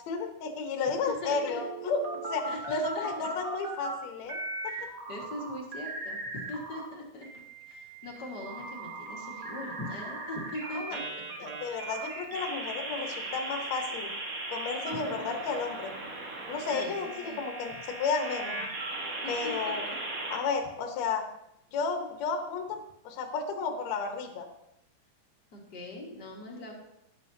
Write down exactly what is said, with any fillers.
Y lo digo en serio. O sea, los hombres engordan muy fácil, ¿eh? Eso es muy cierto. No como una que mantiene su figura. De verdad, yo creo que a las mujeres les resulta más fácil comer sin engordar que al hombre. No sé, ellos sí que como que se cuidan menos. Pero, a ver, o sea, yo, yo apunto, o sea, apuesto como por la barriga. Ok, no, no es la